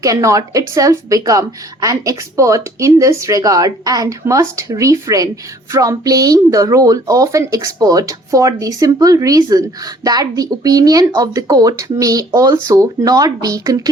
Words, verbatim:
cannot itself become an expert in this regard and must refrain from playing the role of an expert for the simple reason that the opinion of the court may also not be conclusive.